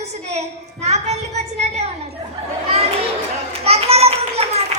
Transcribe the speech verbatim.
నా పెళ్ళికి వచ్చినట్టే ఉన్నది కానీ